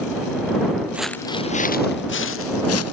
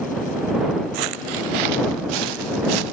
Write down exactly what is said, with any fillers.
(no speech)